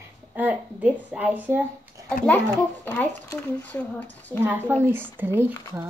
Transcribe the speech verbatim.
Uh, dit is ijsje. Het lijkt ja. Hij heeft het goed niet zo hard. Ja, van die strepen.